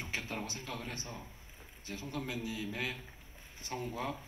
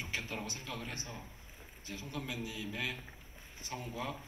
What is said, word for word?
좋겠다라고 생각을 해서 이제 송 선배님의 성과